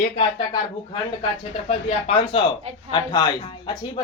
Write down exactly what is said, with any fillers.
एक आयताकार भूखंड का क्षेत्रफल दिया पाँच सौ अट्ठाईस। अच्छा